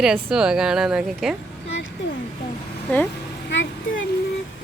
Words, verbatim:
രസമാണ് കാണാൻ നോക്കിക്കേ.